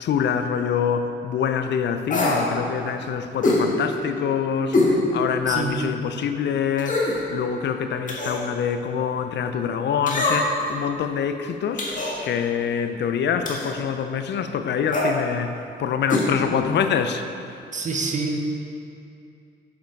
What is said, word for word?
chulas, rollo buenas de ir al cine. Creo que también son Los Cuatro Fantásticos, ahora en la Misión Imposible, luego creo que también está una de Cómo entrenar a tu dragón, no sé, un montón de éxitos que en teoría estos próximos dos meses nos toca ir al cine por lo menos tres o cuatro veces. Sí, sí.